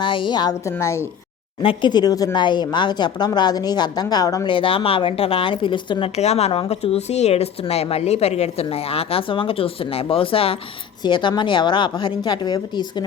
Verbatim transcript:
ఉన్నాయి, ఆగుతున్నాయి, నక్కి తిరుగుతున్నాయి. మాకు చెప్పడం రాదు, నీకు అర్థం కావడం లేదా, మా వెంట రా అని పిలుస్తున్నట్లుగా మన వంక చూసి ఏడుస్తున్నాయి, మళ్ళీ పరిగెడుతున్నాయి, ఆకాశం వంక చూస్తున్నాయి. బహుశా సీతమ్మని ఎవరో అపహరించి అటువైపు తీసుకుని